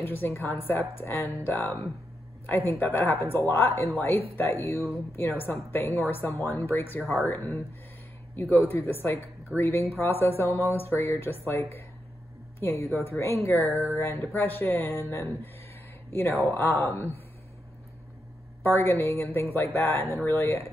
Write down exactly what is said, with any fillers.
interesting concept. And um, I think that that happens a lot in life, that you, you know, something or someone breaks your heart and you go through this like grieving process almost, where you're just like, you know, you go through anger and depression and, you know, um, bargaining and things like that. And then really